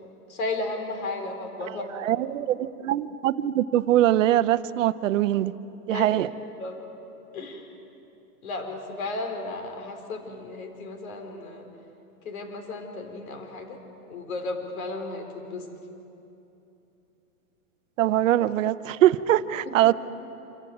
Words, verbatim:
شايلة هَم حاجة، فاتبسطت. أيوه هي دي فعلًا فترة الطفولة اللي هي الرسم والتلوين دي، دي أيوه حقيقة. بالضبط. لأ بس فعلًا أنا حاسة بيه، هاتي مثلًا كتاب مثلًا تلوين أو حاجة وجربي فعلًا هتتبسطي. طب هاجرب بجد على